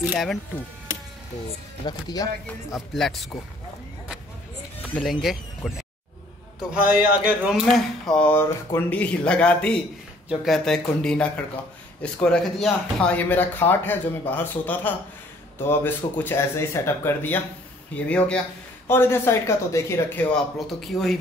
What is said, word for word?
Eleven to तो रख दिया। अब लेट्स गो, मिलेंगे, गुड नाइट। तो भाई आगे रूम में और कुंडी लगा दी, जो कहते हैं कुंडी ना खड़काओ, इसको रख दिया। हाँ ये मेरा खाट है जो मैं बाहर सोता था, तो अब इसको कुछ ऐसे ही सेटअप कर दिया, ये भी हो गया। और इधर साइड का तो देख ही रखे हो आप लोग, तो क्यों ही